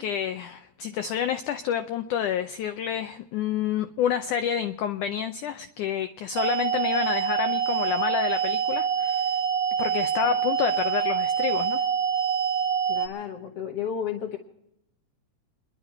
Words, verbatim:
que, si te soy honesta, estuve a punto de decirle mm, una serie de inconveniencias que, que solamente me iban a dejar a mí como la mala de la película, porque estaba a punto de perder los estribos, ¿no? Claro, porque llega un momento que